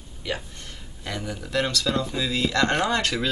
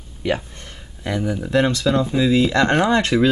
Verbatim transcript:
yeah. And then the Venom spinoff movie, and I'm actually really